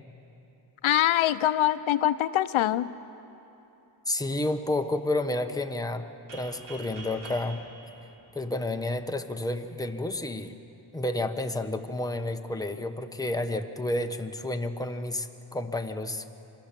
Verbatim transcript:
Ay, ¿cómo te encuentras cansado? Sí, un poco, pero mira que venía transcurriendo acá, pues bueno, venía en el transcurso del, del bus y venía pensando como en el colegio, porque ayer tuve de hecho un sueño con mis compañeros